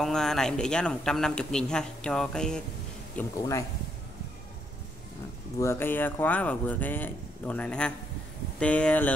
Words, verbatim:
Con này em để giá là một trăm năm mươi nghìn ha, cho cái dụng cụ này, vừa cái khóa và vừa cái đồ này này ha. T L